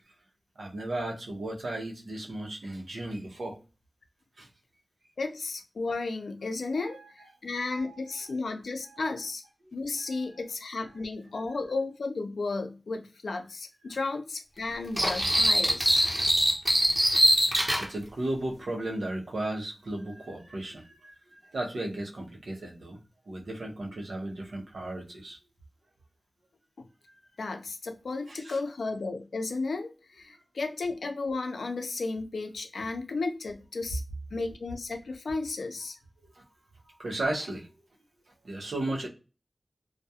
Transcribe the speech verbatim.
I've never had to water it this much in June before. It's worrying, isn't it? And it's not just us. You see, it's happening all over the world with floods, droughts, and wildfires. It's a global problem that requires global cooperation. That's where it gets complicated though, with different countries having different priorities. That's the political hurdle, isn't it? Getting everyone on the same page and committed to s- making sacrifices. Precisely. There's so much